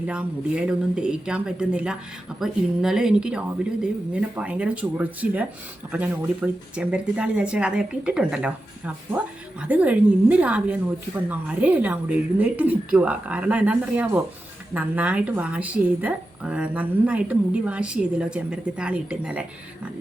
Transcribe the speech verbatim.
ഇല്ല, മുടിയിലൊന്നും തേക്കാൻ പറ്റുന്നില്ല. അപ്പോൾ ഇന്നലെ എനിക്ക് രാവിലെ ഇത് ഇങ്ങനെ ഭയങ്കര ചൊറിച്ചിൽ. അപ്പോൾ ഞാൻ ഓടിപ്പോയി ചെമ്പരത്തിത്താളി തേച്ച കഥയൊക്കെ ഇട്ടിട്ടുണ്ടല്ലോ. അപ്പോൾ അത് കഴിഞ്ഞ് ഇന്ന് രാവിലെ നോക്കിയപ്പോൾ നരയെല്ലാം കൂടി എഴുന്നേറ്റ് നിൽക്കുക. കാരണം എന്താണെന്നറിയാമോ, നന്നായിട്ട് വാഷ് ചെയ്ത് നന്നായിട്ട് മുടി വാഷ് ചെയ്തല്ലോ ചെമ്പരത്തിത്താളി ഇട്ട് ഇന്നലെ.